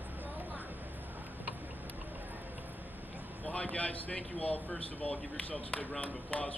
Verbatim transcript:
Well, hi guys, thank you all. First of all, give yourselves a big round of applause.